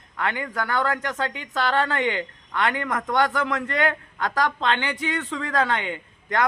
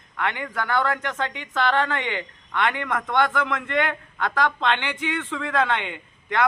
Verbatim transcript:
आणि जनावरांच्यासाठी चारा नाही आहे आणि महत्त्वाचं म्हणजे आता पाण्याची सुविधा नाही आहे. त्या